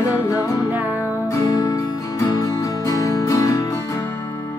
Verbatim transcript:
alone now.